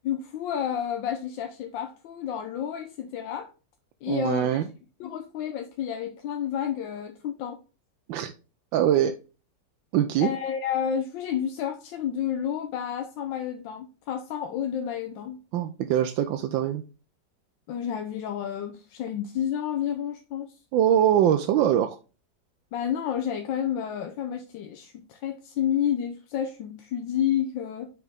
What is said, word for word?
Du coup, euh, bah, je les cherchais partout, dans l'eau, et cetera. Et euh, bah, Ouais. j'ai pu le retrouver parce qu'il y avait plein de vagues euh, tout le temps. Ah ouais. Ok. Et, euh, du coup, j'ai dû sortir de l'eau bah, sans maillot de bain. Enfin, sans eau de maillot de bain. Oh, et quel âge t'as quand ça t'arrive? Euh, j'avais genre euh, j'avais dix ans environ, je pense. Oh, ça va alors. Bah non, j'avais quand même. Euh, enfin, moi, j'étais, je suis très timide et tout ça, je suis pudique. euh.